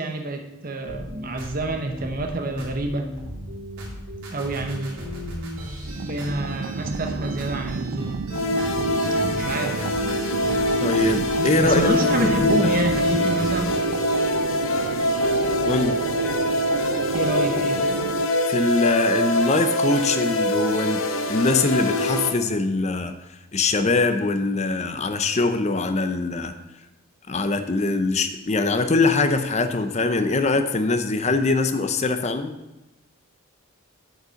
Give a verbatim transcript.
يعني بقت مع الزمن اهتماماتها بقت غريبة، أو يعني بقينا ناس تافهة زيادة عن اللزوم، مش عارف. طيب ايه بس رأيك؟ ملوش حاجة بنحبهم يعني، احنا ممكن مثلا قول لي. ايه رأيك ايه؟ في اللايف كوتشنج والناس اللي بتحفز ال- الشباب وال على الشغل وعلى ال على ال يعني على كل حاجة في حياتهم، فاهم يعني؟ ايه رأيك في الناس دي؟ هل دي ناس مؤثرة فعلا؟